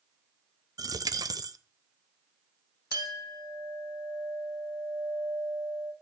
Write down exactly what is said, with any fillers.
(no speech)